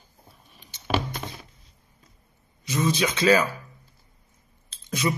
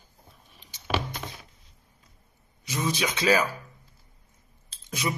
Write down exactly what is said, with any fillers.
Je vais vous dire clair. Je